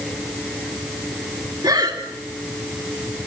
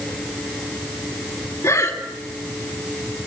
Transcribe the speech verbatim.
(no speech)